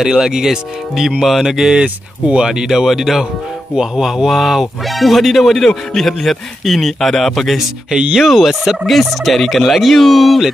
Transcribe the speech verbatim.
Cari lagi guys, di mana guys? Wadidaw, wadidaw, wow, wow, wow, wadidaw, wadidaw. Lihat, lihat, ini ada apa guys? Hey yo, what's up guys? Carikan lagi yuk.